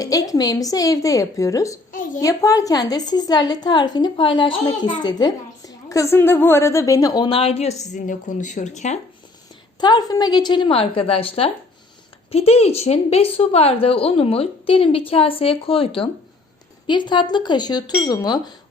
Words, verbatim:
Ekmeğimizi evde yapıyoruz. Evet. Yaparken de sizlerle tarifini paylaşmak evet, istedim. Arkadaşlar. Kızım da bu arada beni onaylıyor sizinle konuşurken. Tarifime geçelim arkadaşlar. Pide için beş su bardağı unumu derin bir kaseye koydum. Bir tatlı kaşığı tuzumu